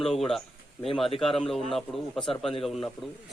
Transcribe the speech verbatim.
కూడా మేము అధికారంలో ఉన్నప్పుడు ఉప సర్పంచ్గా ఉన్నప్పుడు